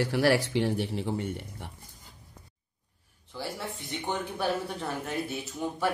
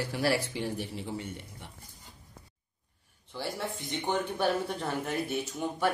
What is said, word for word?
इसके अंदर एक्सपीरियंस देखने को मिल जाएगा। सो गाइस मैं फिजिक कोर के बारे में तो जानकारी दे चुका हूँ, पर